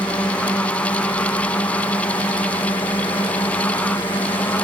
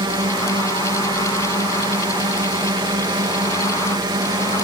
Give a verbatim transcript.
(no speech)